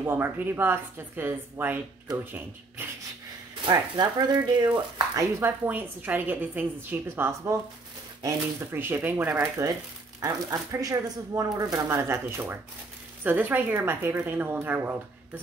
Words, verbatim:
Walmart beauty box, just because why go change? Alright, without further ado, I use my points to try to get these things as cheap as possible and use the free shipping whenever I could. I don't, I'm pretty sure this was one order, but I'm not exactly sure. So this right here, my favorite thing in the whole entire world. This